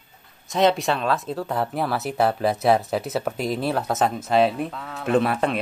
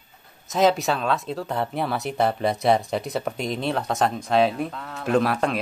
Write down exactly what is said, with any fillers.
saya bisa ngelas itu tahapnya masih tahap belajar. Jadi seperti ini laslasan saya ini belum matang ya.